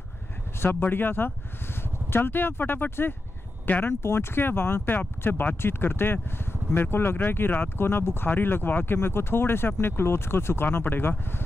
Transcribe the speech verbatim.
सब बढ़िया था। चलते हैं अब फटाफट से कैरन पहुंच के वहाँ पे आपसे बातचीत करते हैं। मेरे को लग रहा है कि रात को ना बुखारी लगवा के मेरे को थोड़े से अपने क्लोथ्स को सुखाना पड़ेगा।